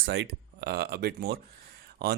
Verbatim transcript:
side uh, a bit more. On